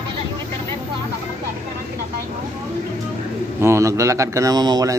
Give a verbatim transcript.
Oh, naglalakad ka naman mawala